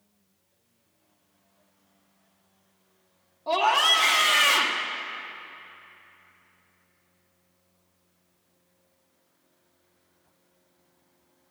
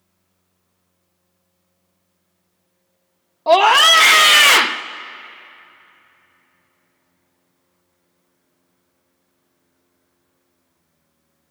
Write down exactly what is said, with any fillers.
(no speech)